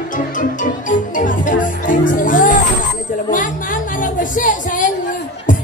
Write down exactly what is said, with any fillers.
Mas, mas, malah besek saya.